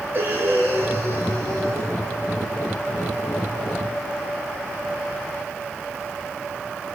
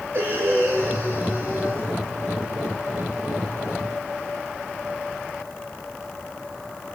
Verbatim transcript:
(no speech)